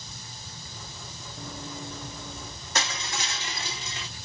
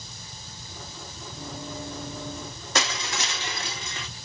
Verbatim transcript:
(no speech)